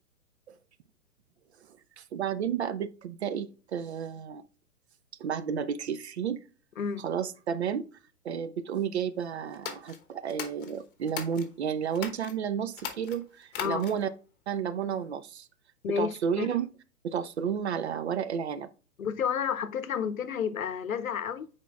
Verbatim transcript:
وبعدين بقى بتبدئي ت بعد ما بتلفّيه إمم. خلاص تمام، آآ بتقومي جايبة هت آآ ليمون، يعني لو أنتِ عاملة نُص كيلو آه. ليمونة ليمونة ونُص، ماشي. بتعصريهم بتعصريهم على ورق العنب. بُصّي، هو أنا لو حطيت ليمونتين هيبقى لاذع أوي؟